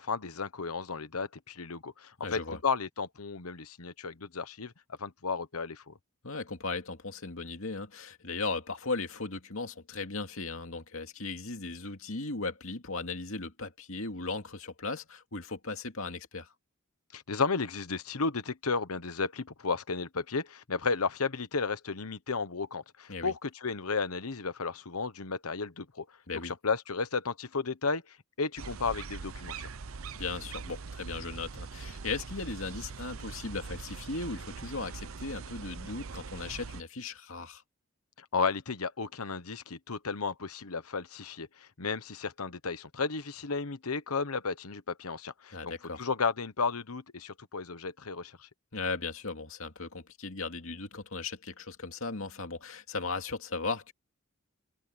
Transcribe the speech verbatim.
Enfin, des incohérences dans les dates et puis les logos. En Ouais, je fait, vois. compare les tampons ou même les signatures avec d'autres archives afin de pouvoir repérer les faux. Ouais, comparer les tampons, c'est une bonne idée, hein. Et d'ailleurs, euh, parfois, les faux documents sont très bien faits, hein. Donc, euh, est-ce qu'il existe des outils ou applis pour analyser le papier ou l'encre sur place, où il faut passer par un expert? Désormais, il existe des stylos détecteurs ou bien des applis pour pouvoir scanner le papier, mais après, leur fiabilité, elle reste limitée en brocante. Eh oui, Pour que tu aies une vraie analyse, il va falloir souvent du matériel de pro. ben Donc oui, sur place, tu restes attentif aux détails et tu compares avec des documents sûrs. bien sûr. Bon, très bien, je note, hein. Et est-ce qu'il y a des indices impossibles à falsifier, ou il faut toujours accepter un peu de doute quand on achète une affiche rare? En réalité, il n'y a aucun indice qui est totalement impossible à falsifier, même si certains détails sont très difficiles à imiter, comme la patine du papier ancien. Ah, Donc il faut d'accord. toujours garder une part de doute, et surtout pour les objets très recherchés. Ouais, bien sûr, bon, c'est un peu compliqué de garder du doute quand on achète quelque chose comme ça, mais enfin bon, ça me rassure de savoir